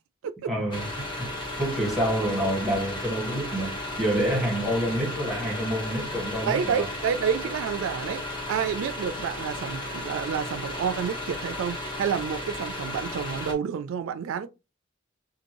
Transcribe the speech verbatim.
Ờ, hút từ sau rồi nồi đầu tôi đâu có biết nữa. Giờ để hàng organic với lại hàng hormonic cùng nhau đấy đấy đấy đấy chính là hàng giả đấy. Ai biết được bạn là sản là, là sản phẩm organic thiệt hay không, hay là một cái sản phẩm bạn trồng ở đầu đường thôi mà bạn gán